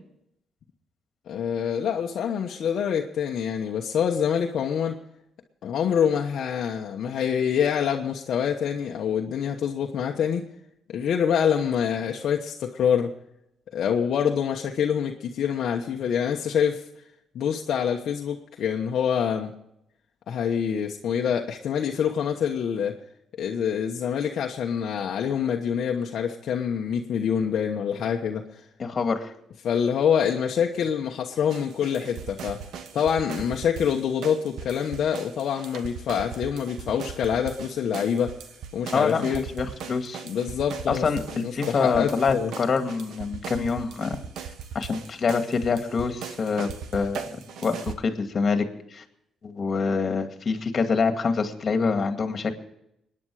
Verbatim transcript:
آآ لأ بصراحة مش لدرجة تاني يعني، بس هو الزمالك عمومًا عمره ما ه ما هيعلى بمستواه تاني أو الدنيا هتضبط معاه تاني، غير بقى لمّا شوية استقرار، وبرضه مشاكلهم الكتير مع الفيفا دي، يعني أنا لسه شايف بوست على الفيسبوك إن هو هي اسمه إيه ده، احتمال يقفلوا قناة ال الزمالك عشان عليهم مديونية بمش عارف كام مية مليون باين والّا حاجة كده. يا خبر! فاللي هو المشاكل محاصراهم من كل حتة، فطبعا المشاكل والضغوطات والكلام ده، وطبعا ما بيدفع هتلاقيهم ما بيدفعوش كالعادة فلوس اللعيبة ومش اه لا عارف ايه محدش بياخد فلوس. بالظبط، اصلا الفيفا مستحقات. طلعت قرار من كام يوم آه، عشان في لعبة كتير ليها فلوس آه، في في وقف وقيد الزمالك، وفي في كذا لاعب، خمسة أو ست لعيبة عندهم مشاكل